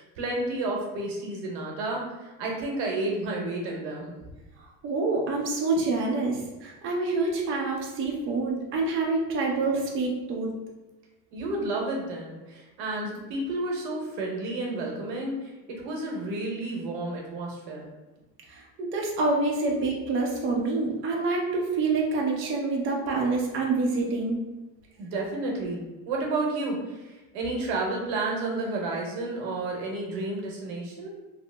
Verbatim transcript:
plenty of pasties in Nata. I think I ate my weight in them. Oh, I'm so jealous. I'm a huge fan of seafood and having tribal sweet tooth. You would love it then. And the people were so friendly and welcoming. It was a really warm atmosphere. That's always a big plus for me. I like to feel a connection with the palace I'm visiting. Definitely. What about you? Any travel plans on the horizon or any dream destination?